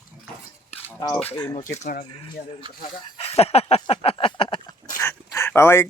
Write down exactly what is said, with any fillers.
Tao, eh, makit nga nag-inya rin kasada. Mamay,